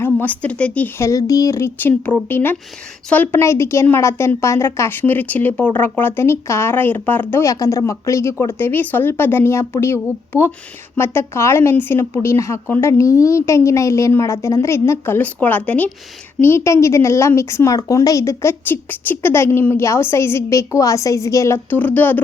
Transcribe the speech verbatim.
ಮಸ್ತ್ ಇರ್ತೈತಿ, healthy, rich in protein. ಸ್ವಲ್ಪ ನಾ ಇದಕ್ಕೆ ಏನು ಮಾಡತ್ತೇನಪ್ಪ ಅಂದ್ರೆ ಕಾಶ್ಮೀರಿ ಚಿಲ್ಲಿ ಪೌಡ್ರ್ ಹಾಕ್ಕೊಳತ್ತೇನೆ. ಖಾರ ಇರಬಾರ್ದು, ಯಾಕಂದ್ರೆ ಮಕ್ಕಳಿಗೆ ಕೊಡ್ತೇವೆ. ಸ್ವಲ್ಪ ಧನಿಯಾ ಪುಡಿ, ಉಪ್ಪು ಮತ್ತು ಕಾಳು ಮೆಣಸಿನ ಪುಡಿನ ಹಾಕ್ಕೊಂಡು ನೀಟಾಗಿ ನಾ ಇಲ್ಲಿ ಏನು ಮಾಡತ್ತೇನೆಂದ್ರೆ ಇದನ್ನ ಕಲಿಸ್ಕೊಳತ್ತೇನೆ. ನೀಟಾಗಿ ಇದನ್ನೆಲ್ಲ ಮಿಕ್ಸ್ ಮಾಡ್ಕೊಂಡು ಇದಕ್ಕೆ ಚಿಕ್ಕ ಚಿಕ್ಕದಾಗಿ ನಿಮಗೆ ಯಾವ ಸೈಜಿಗೆ ಬೇಕು ಆ ಸೈಜಿಗೆ ಎಲ್ಲ ತುರಿದು ಅದ್ರ